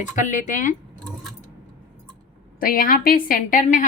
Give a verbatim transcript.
कर लेते हैं। तो यहाँ पे सेंटर में